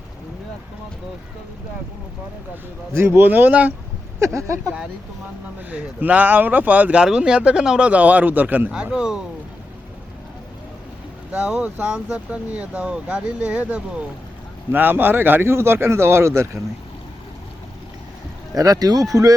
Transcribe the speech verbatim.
জীবনেও না, না আমরা গাড়গুন নিয়ে দেখেন আমরা যাওয়ার দরকার নেই। দাও সানসেটটা নিয়ে দাও, গাড়ি লিখে দেবো না, আমার গাড়ির দরকার নেই, যাওয়ারও দরকার নেই। এটা টিউব ফুলে